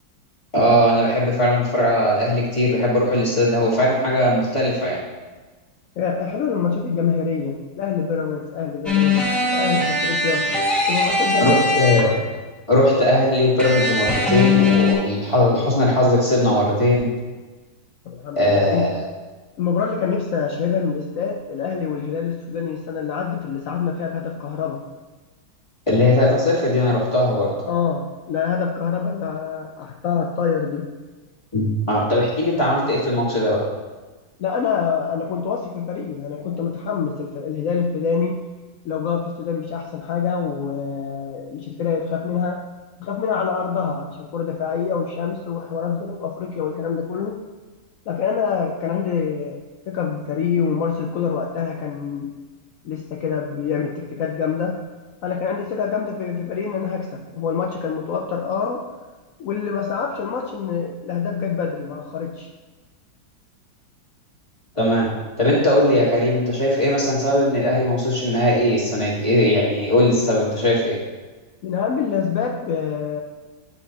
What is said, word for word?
اه انا بحب فعلا اتفرج على الاهلي كتير، بحب اروح الاستاد، هو فعلا حاجه مختلفه يعني. احضر الماتشات الجماهيريه، الاهلي بيراميدز، اهلي زمالك، الاهلي في افريقيا، تبقى ماتشات جامده. رحت رحت اهلي وبيراميدز مرتين، ولحسن الحظ كسبنا مرتين. طب الحمد لله. الم- آه المباراه اللي كان نفسي اشاهدها من الاستاد الاهلي والهلال السوداني السنه اللي عدت، اللي ساعدنا فيها بهدف كهربا. اللي هي ثلاثة صفر دي انا رحتها برضه. اه، لا هدف كهربا اللي احطها على الطاير دي. اه طب احكي لي انت عملت ايه في الماتش ده بقى. لا، انا انا كنت واثق في فريقي، انا كنت متحمس. الفريق الهلال السوداني لو جوه في السودان مش احسن حاجه، ومش الفرقه اللي تخاف منها، تخاف منها على ارضها عشان كره دفاعيه والشمس وحوارات جنوب افريقيا والكلام ده كله. لكن انا كان عندي ثقه بالفريق، ومارسيل كولر وقتها كان لسه كده بيعمل تكتيكات جامده. انا كان عندي ثقه جامده في في فريقي ان انا هكسب. هو الماتش كان متوتر اه، واللي ما صعبش الماتش ان الاهداف جت بدري ما اخرتش. تمام. طب انت قول لي يا كريم، انت شايف ايه مثلا سبب ان الاهلي ما وصلش النهائي ايه السنه دي، ايه يعني، قول لي السبب انت شايف ايه. من اهم الاسباب